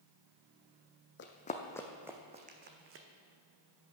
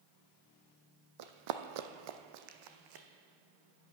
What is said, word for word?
(no speech)